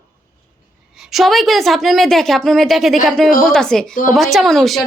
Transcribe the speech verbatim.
সবাই কইতাছে আপনার মেয়ে দেখে আপনার মেয়ে দেখে দেখে আপনার মেয়ে বলতাছে ও বাচ্চা মানুষ